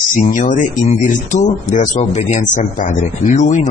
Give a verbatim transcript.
Signore, in virtù della sua obbedienza al Padre, lui